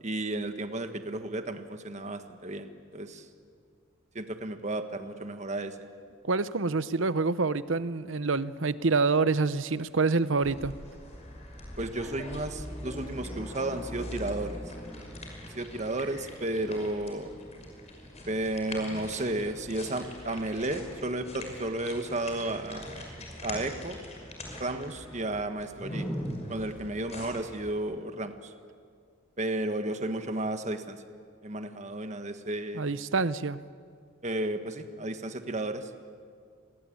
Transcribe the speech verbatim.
Y en el tiempo en el que yo lo jugué también funcionaba bastante bien. Entonces siento que me puedo adaptar mucho mejor a ese. ¿Cuál es como su estilo de juego favorito en, en LOL? Hay tiradores, asesinos, ¿cuál es el favorito? Pues yo soy más, los últimos que he usado han sido tiradores. Han sido tiradores, pero, pero no sé, si es a, a melee, solo he, solo he usado a, a Echo, Rammus y a Maestro Yi. Con el que me ha ido mejor ha sido Rammus. Pero yo soy mucho más a distancia. He manejado en A D C. ¿A distancia? Eh, pues sí, a distancia tiradores.